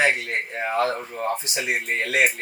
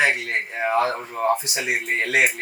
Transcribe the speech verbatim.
ಇರಲಿ, ಅವರು ಆಫೀಸಲ್ಲಿ ಇರಲಿ, ಎಲ್ಲೇ ಇರಲಿ,